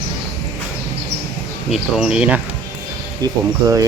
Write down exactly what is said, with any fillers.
มีตรงนี้นะที่ผมเคย